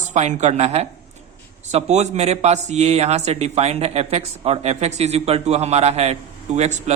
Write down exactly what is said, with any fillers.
Find करना है। Suppose मेरे पास ये यहाँ से डिफाइंड है एफ एक्स और F x is equal to हमारा है टू एक्स प्लस